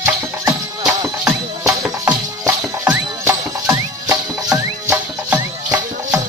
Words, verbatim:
(no speech)